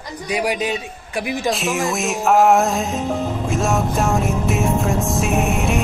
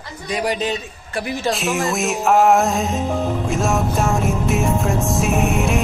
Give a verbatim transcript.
day by day कभी भी